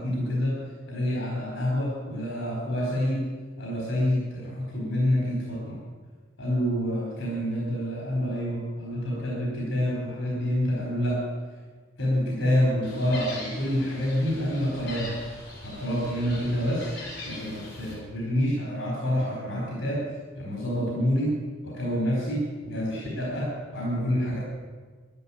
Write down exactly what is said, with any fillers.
عندي وكده، راجع على قهوة وأخويا سيد. قال له يا سيد أنا هطلب منك إيد فاطمة. قال له بتكلم جد ولا لأ؟ قال له أيوه. قال له طب كاتب الكتاب والحاجات دي إمتى؟ قال له لأ، كاتب الكتاب والفرح وكل الحاجات دي. قال له لأ خلاص، أنا طلبت منك أنت بس إن ما تجبرنيش على ميعاد فرح ولا ميعاد كتاب لما أظبط أموري وأكون نفسي وأجهز الشقة وأعمل كل الحاجات.